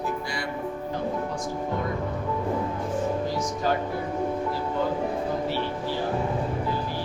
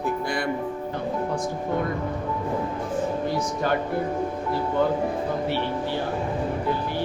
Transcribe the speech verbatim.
Vignan. Now, first of all, we started the work from the India.